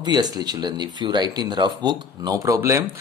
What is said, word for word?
Obviously children, if you write in rough book, no problem.